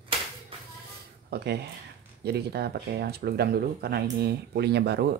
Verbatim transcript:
Oke, jadi kita pakai yang sepuluh gram dulu karena ini pulinya baru.